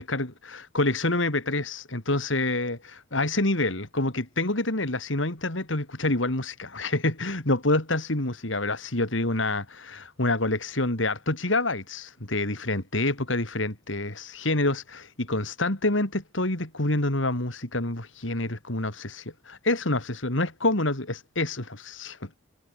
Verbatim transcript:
colecciono eme pe tres, entonces a ese nivel, como que tengo que tenerla, si no hay internet tengo que escuchar igual música, no puedo estar sin música, pero así yo te digo una, una colección de hartos gigabytes, de diferentes épocas, diferentes géneros, y constantemente estoy descubriendo nueva música, nuevos géneros, es como una obsesión, es una obsesión, no es como una obsesión, es, es una obsesión.